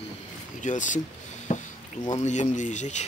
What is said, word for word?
Gelsin. Dumanlı yem de yiyecek.